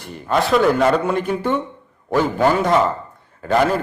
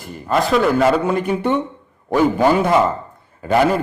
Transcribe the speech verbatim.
আসলে নারদমুনি কিন্তু ওই বন্ধা রানীর